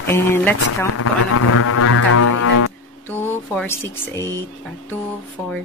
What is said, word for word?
And let's count kung ano po. two, four, six, eight, two, four,